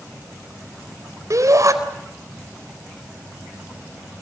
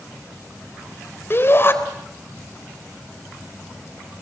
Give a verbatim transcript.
What?